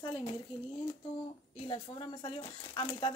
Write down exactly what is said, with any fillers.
Salen mil quinientos y la alfombra me salió a mitad de